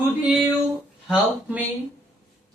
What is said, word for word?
Could you help me?